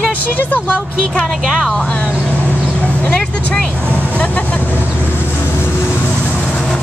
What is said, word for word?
You know, she's just a low-key kind of gal. Um, and there's the train.